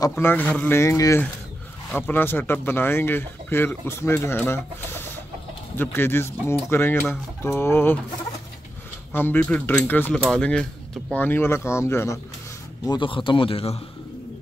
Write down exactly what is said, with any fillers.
अपना घर लेंगे, अपना सेटअप बनाएंगे, फिर उसमें जो है ना जब केजीस मूव करेंगे ना तो हम भी फिर ड्रिंकर्स लगा लेंगे, तो पानी वाला काम जो है ना वो तो ख़त्म हो जाएगा।